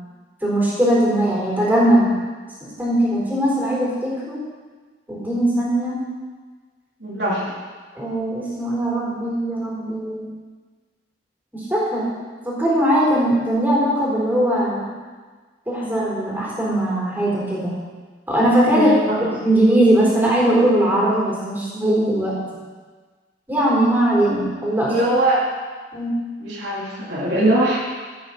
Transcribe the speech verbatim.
في مشكلةٍ ما يعني يتجنب اس استني كده في مثل عايزة أفتكره، ادّيني ثانية. براحتك. آآ اسمه إيه يا ربي، يا ربي؟ مش فاكرة، فكّري معايا كان كان ليه علاقة باللي هو احذر أحسن ما حاجة كده، هو أنا فاكراه دلوقتي بالإنجليزي بس أنا عايزة أقوله بالعربي بس مش في بالي دلوقتي. يعني ما علينا، اللي اللي هو إمم. مش عارفة، اللي هو ح